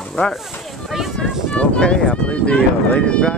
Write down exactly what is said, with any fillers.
Right. Okay, I believe the uh, ladies drive.